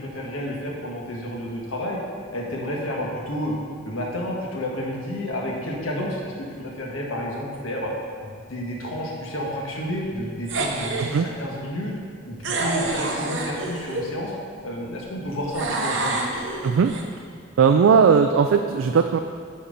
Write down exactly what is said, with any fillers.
Tu préfères rien les faire pendant tes heures de, de travail? T'aimerais faire plutôt le matin, plutôt l'après-midi, avec quelle cadence? Est-ce que tu préférerais par exemple faire des, des tranches, tu sais, en fractionné, des, des tranches de quinze minutes, ou plutôt sur les séances? euh, Est-ce qu'on peut voir ça? mmh. euh, Moi, euh, en fait, je vais pas te